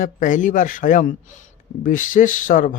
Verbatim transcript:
पहली बार स्वयं विश्वेश्वर